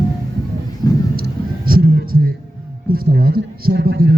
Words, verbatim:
শুরু হচ্ছে কুচকাওয়াজ সর্বাধিক